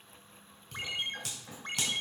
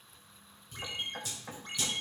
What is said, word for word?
(no speech)